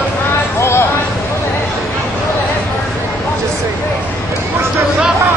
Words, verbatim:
Just say, what's this up?